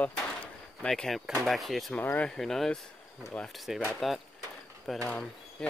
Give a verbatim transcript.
May come back here tomorrow, who knows, we'll have to see about that. But um, yeah.